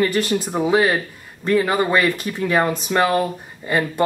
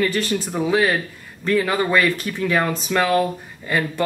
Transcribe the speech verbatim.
In addition to the lid, be another way of keeping down smell and bug